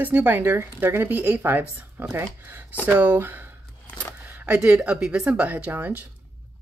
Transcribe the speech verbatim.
This new binder, they're going to be A fives, okay? So I did a Beavis and Butthead challenge.